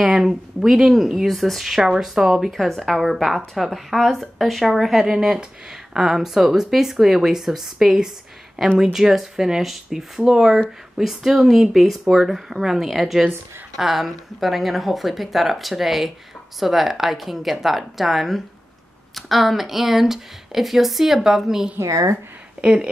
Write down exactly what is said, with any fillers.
And we didn't use this shower stall because our bathtub has a shower head in it. Um, so it was basically a waste of space. And we just finished the floor. We still need baseboard around the edges, um, but I'm gonna hopefully pick that up today so that I can get that done. Um, and if you'll see above me here, it